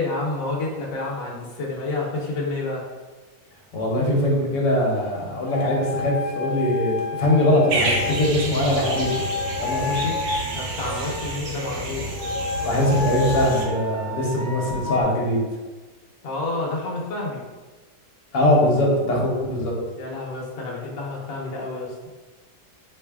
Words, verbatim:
يا عم مواجهتنا في العام عند السينما ايه هنخش فيلم ايه بقى؟ والله في فيلم كده اقول لك عليه بس خايف تقول لي تفهمني غلط ولا حاجه. في فيلم اسمه انا بحبك. انا ماشي؟ انت عملت مين ده معروف؟ واحد اسمه كريم فهمي لسه ممثل صاعد جديد. اه ده احمد فهمي. اه بالظبط ده اخوك بالظبط. يا لهوي يا اسطى انا بحب احمد فهمي ده قوي يا اسطى.